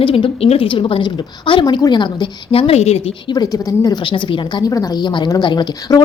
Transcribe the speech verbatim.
പതിനഞ്ച് മിനിറ്റും ഇങ്ങനെ തിരിച്ച് വരുമ്പോൾ പതിനഞ്ച് മിനിറ്റും അര മണിക്കൂർ ഞാൻ നടന്നു. ഞങ്ങളുടെ ഏരിയയിലെത്തി ഇവിടെ എത്തിയപ്പോൾ തന്നെ ഒരു ഫ്രഷ്നസ് ഫീലാണ്. കാരണം ഇവിടെ നിറയെ മരങ്ങളും കാര്യങ്ങളൊക്കെ.